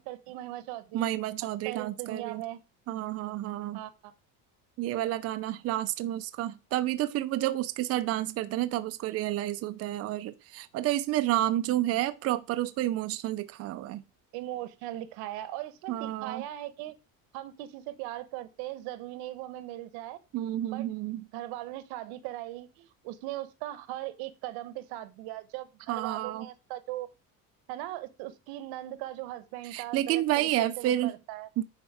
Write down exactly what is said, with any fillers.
करती महिमा चौधरी, महिमा चौधरी अपने इस डांस कर रही दुनिया है। में। हाँ हाँ हाँ। हाँ हाँ। ये वाला गाना लास्ट में उसका, तभी तो फिर वो जब उसके साथ डांस करता है ना तब उसको रियलाइज होता है। और मतलब इसमें राम जो है प्रॉपर उसको इमोशनल दिखाया हुआ है। इमोशनल दिखाया है और इसमें हाँ। दिखाया है कि हम किसी से प्यार करते हैं, जरूरी नहीं वो हमें मिल जाए। हम्म हम्म बट हम्म। घर वालों ने शादी कराई, उसने उसका हर एक कदम पे साथ दिया। जब घर वालों हाँ। ने उसका जो है ना, उस- उसकी नंद का जो हस्बैंड था लेकिन गलत वही है तरीके से वो फिर, करता है।